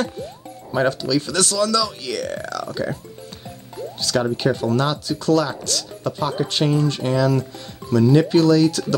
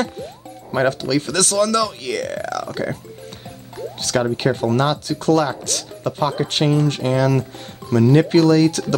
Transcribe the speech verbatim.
Might have to wait for this one, though. Yeah, okay. Just gotta be careful not to collect the pocket change and manipulate the